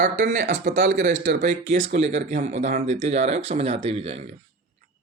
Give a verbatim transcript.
Doctor ने अस्पताल के रजिस्टर पर एक केस को लेकर के हम उदाहरण देते जा रहे हैं, समझाते भी जाएंगे।